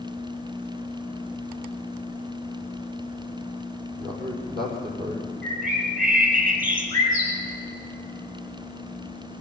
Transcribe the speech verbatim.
The bird, that's the bird.